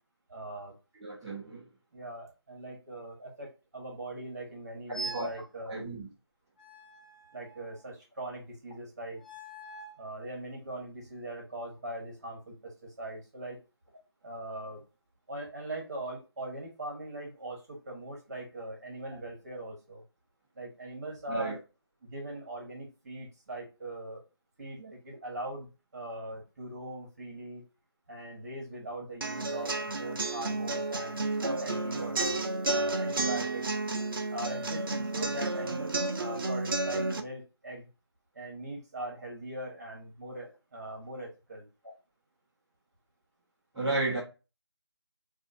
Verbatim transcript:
uh, Not uh, yeah, and like uh, affect our body like in many ways, like uh, like uh, such chronic diseases like uh, there are many chronic diseases that are caused by these harmful pesticides. So like uh, or- and like uh, or- organic farming like also promotes like uh, animal welfare also. Like animals right. are given organic feeds like uh, feed like it allowed uh, to roam freely and raise without the use of both hormones and or antibiotics, uh, antibiotics. Uh, like this ensure that animal uh, products like milk, egg, and meats are healthier and more uh, more ethical. Right.